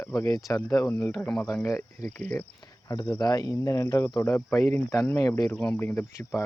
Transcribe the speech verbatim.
வகையை சார்ந்த ஒரு நெல் ரகமாக தாங்க இருக்குது. அடுத்ததாக இந்த நெல் ரகத்தோட பயிரின் தன்மை எப்படி இருக்கும் அப்படிங்கிறத பற்றி பா